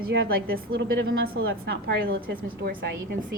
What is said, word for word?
You have like this little bit of a muscle that's not part of the latissimus dorsi. You can see